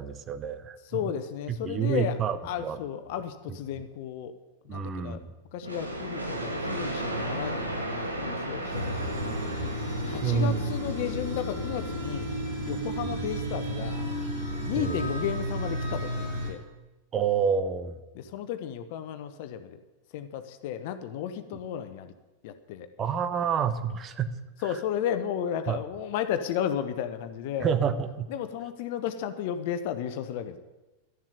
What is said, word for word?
ですよね。そうですね。それ結構緩いで、カーブあもある。そう、ある日突然こう、うなんだっけな、ん。昔ヤクルトがきゅうじしがならないっていう話をした時に、8月うん。の下旬だかくがつに横浜ベイスターズがうん。にてんごゲーム差まで来た時があって、おー。で、その時に横浜のスタジアムで先発して、なんとノーヒットノーランやり、やって、ああ、そうです。そう、それでもうなんか、はお前とは違うぞみたいな感じい。で、でもその次の年ちゃんとよベイスターズ優勝するわけですよ。